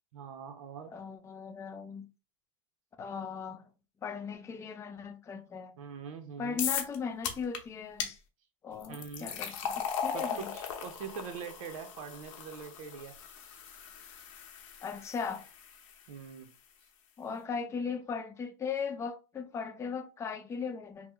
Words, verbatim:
हाँ और। और अ, पढ़ने के लिए मेहनत करते हैं। हम्म हम्म पढ़ना तो मेहनत ही होती है। और हम्म क्या कर सकते हैं पर भाई। कुछ उसी से रिलेटेड है, पढ़ने से रिलेटेड ही है। अच्छा। हम्म और काय के लिए पढ़ते वक्त पढ़ते वक्त काय के लिए मेहनत